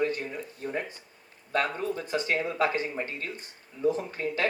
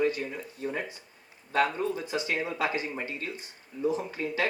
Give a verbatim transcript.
storage units, bamboo with sustainable packaging materials, Loham Cleantech,